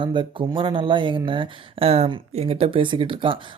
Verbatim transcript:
அந்த குமரனெல்லாம் என்ன என்கிட்ட பேசிக்கிட்டு இருக்கான்.